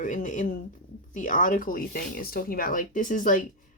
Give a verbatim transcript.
in in the article-y thing is talking about like this is like